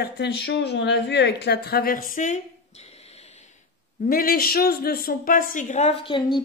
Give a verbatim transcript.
Certaines choses, on l'a vu avec la traversée, mais les choses ne sont pas si graves qu'elles n'y